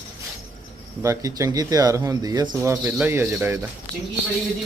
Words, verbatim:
ਬਾਕੀ ਚੰਗੀ ਤਿਆਰ ਹੁੰਦੀ ਆ, ਸੂਆ ਪਹਿਲਾ ਹੀ ਆ ਜਿਹੜਾ ਇਹਦਾ। ਚੰਗੀ ਬੜੀ